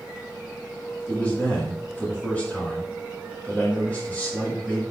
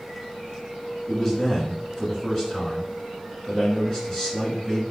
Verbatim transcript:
It was then, for the first time, that I noticed a slight vague